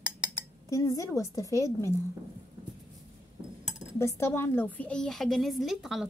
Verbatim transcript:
تنزل واستفاد منها. بس طبعا لو في اي حاجة نزلت على